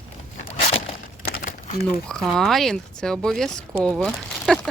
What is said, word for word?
Ну, Харінг, це обов'язково.